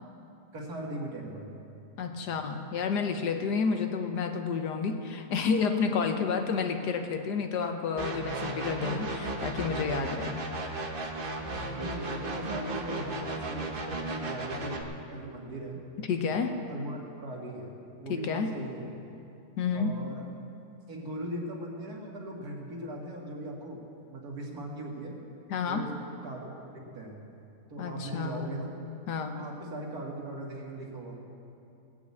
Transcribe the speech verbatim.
कसार देवी temple. अच्छा यार, मैं लिख लेती हूँ ये, मुझे तो मैं तो भूल जाऊंगी अपने कॉल के बाद, तो मैं लिख के रख लेती हूँ, नहीं तो आप अ, मुझे मैसेज भी कर देना ताकि मुझे याद रहे। ठीक है, तो कसार देवी टेम्पल यहाँ से दस किलोमीटर आगे जो एक मंदिर है, ठीक है। थोड़ा थोड़ा आगे ही है, वो भी ठीक है। बहुत सही है। हम्म। और एक गोलूदेव का मंदिर है, वहाँ पर लोग घंटी चढ़ाते हैं जब भी आपको मतलब विश मांगनी होती है, हाँ तो हाँ। वो कागज लिखते हैं। तो वहां पे अच्छा। जाओगे ना, तो हाँ। वहां आपको सारे कागज कागज दिखेंगे लिखा हुआ।